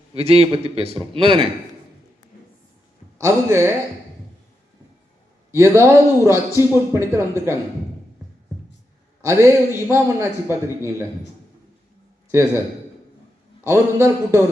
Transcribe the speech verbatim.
விஜயை பற்றி பேசுகிறோம் உண்மைதானே? அவங்க ஏதாவது ஒரு அச்சீவ்மெண்ட் பண்ணித்தான் வந்திருக்காங்க. அதே வந்து இமாம் அண்ணாச்சி பார்த்துருக்கீங்கல்ல, சரி சார், அவர் வந்தாலும் கூட்டம்